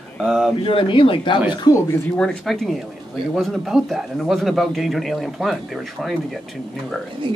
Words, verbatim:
Um, you know what I mean? Like, that oh, was yeah. cool because you weren't expecting aliens. Like, yeah. it wasn't about that. And it wasn't about getting to an alien planet. They were trying to get to New Earth.